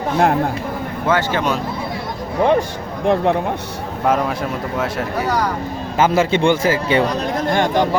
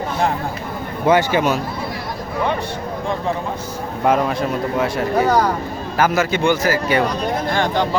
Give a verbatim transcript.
না না। বয়স কেমন? বয়স দশ বারো মাস। বারো মাসের মতো বয়স আর কি। দাম দর কি বলছে কেউ? হ্যাঁ দাম